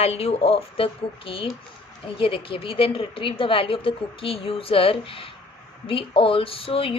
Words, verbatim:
value of the cookie, ये देखिए, we then retrieve the value of the cookie user, we also